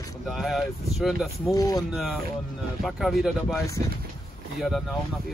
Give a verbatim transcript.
Von daher ist es schön, dass Mo und, und Wacker wieder dabei sind, die ja dann auch nach